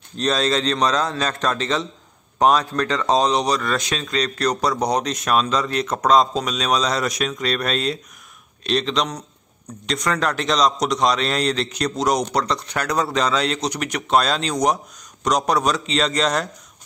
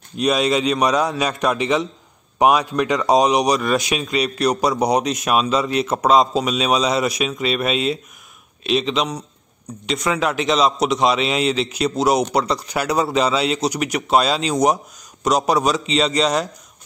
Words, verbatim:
ये आएगा जी हमारा नेक्स्ट आर्टिकल, पाँच metre all over Russian crepe के ऊपर बहुत ही शानदार ये कपड़ा आपको मिलने वाला है। रशियन क्रेप है ये, एकदम डिफरेंट आर्टिकल आपको दिखा रहे हैं। ये देखिए पूरा ऊपर तक थ्रेड वर्क जा रहा है, ये कुछ भी चिपकाया नहीं हुआ, प्रॉपर वर्क किया गया है।